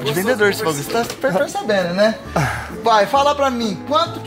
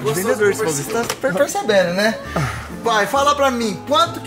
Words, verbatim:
de vendedor, se você está super sabendo, né? Vai, fala pra mim, quanto